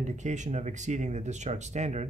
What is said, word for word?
indication of exceeding the discharge standards.